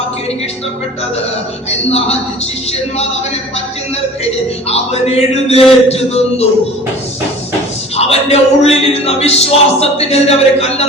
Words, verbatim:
എനിക്ക് ഇഷ്ടപ്പെട്ടത്. എന്നാൽ ശിഷ്യന്മാർ അവനെ പറ്റി നിർത്തി. അവൻ എഴുന്നേറ്റ് നിന്നു. അവന്റെ ഉള്ളിലിരുന്ന വിശ്വാസത്തിനെതിരെ അവർ കല്ല